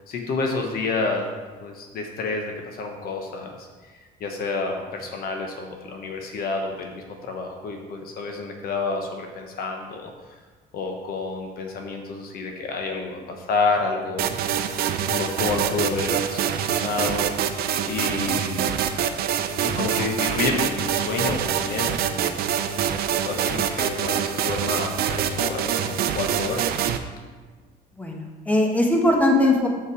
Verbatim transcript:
Sí tuve esos días, pues, de estrés, de que pasaron cosas, ya sea personales o de la universidad o del mismo trabajo, y pues a veces me quedaba sobrepensando o con pensamientos así de que hay algo va a pasar, algo, o cómo lo puedo haber solucionado, y, y como que disminuye mi sueño también, así que pues duerma tres horas, cuatro horas. Bueno, eh, es importante enfocar